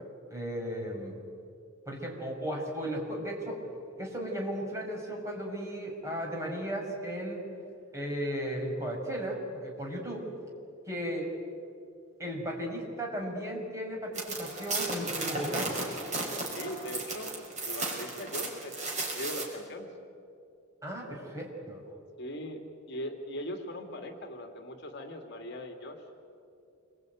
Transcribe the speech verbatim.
Eh, por ejemplo, o, o así- o en los co- de hecho, eso me llamó mucho la atención cuando vi a De Marías en, eh, en Coachella, eh, por YouTube, que el baterista también tiene participación en, en las canciones. Sí, de hecho, el baterista Joe es el que escribe las canciones. Ah, perfecto. Sí, y, y ellos fueron pareja durante muchos años, María y Josh.